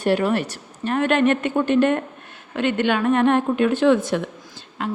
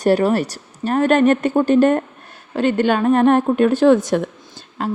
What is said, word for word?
തരുമോ എന്ന് ചോദിച്ചു. ഞാൻ ഒരു അനിയത്തിക്കുട്ടീൻ്റെ ഒരു ഇതിലാണ് ഞാൻ ആ കുട്ടിയോട് ചോദിച്ചത്.